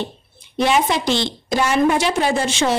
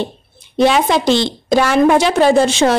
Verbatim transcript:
यासाठी रानभाज्या प्रदर्शन